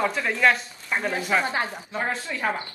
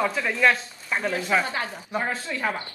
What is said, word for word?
哦，这个应该大哥能穿，大哥，大哥试一下吧。